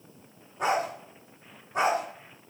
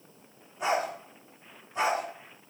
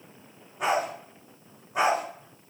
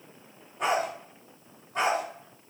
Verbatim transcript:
(no speech)